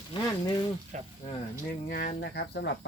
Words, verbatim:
งานหนึ่งครับอ่าหนึ่งงานนะครับสำหรับ